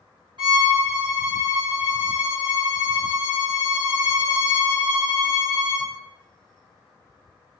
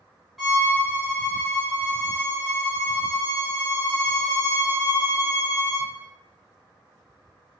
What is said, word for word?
(no speech)